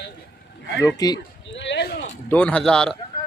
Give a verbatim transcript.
जो की दोन हजार